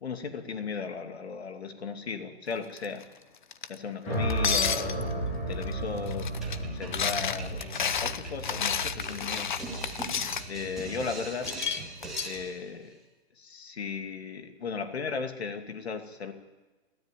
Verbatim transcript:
Uno siempre tiene miedo a lo, a lo, a lo desconocido, sea lo que sea, ya sea una comida, televisor, celular, cualquier cosa, uno siempre tiene miedo. Eh, yo la verdad, eh, si, bueno, la primera vez que he utilizado este celular,